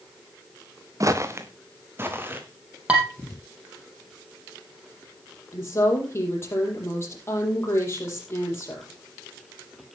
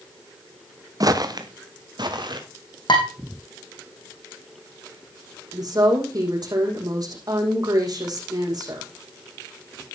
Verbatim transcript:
And so he returned a most ungracious answer.